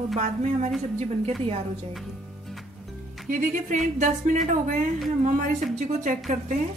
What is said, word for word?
और बाद में हमारी सब्जी बनके तैयार हो जाएगी। ये देखिए फ्रेंड, दस मिनट हो गए हैं। हम हमारी सब्जी को चेक करते हैं।